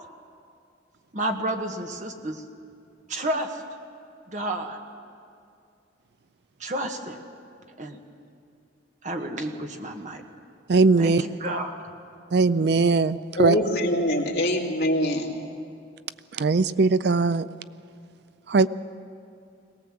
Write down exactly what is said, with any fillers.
My brothers and sisters, trust God. Trust Him. And I relinquish my mic. Amen. Thank you, God. Amen. Praise, Amen. Amen. Praise be to God. Are,